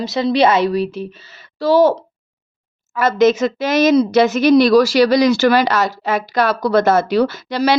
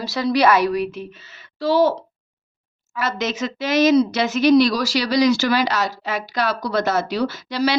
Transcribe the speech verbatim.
Exemption भी आई हुई थी। तो आप देख सकते हैं ये जैसे कि निगोशिएबल इंस्ट्रूमेंट एक्ट का आपको बताती हूँ। जब मैंने